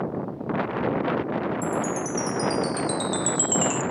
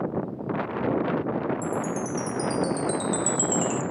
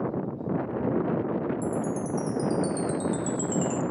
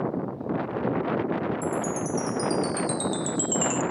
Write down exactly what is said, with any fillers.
(no speech)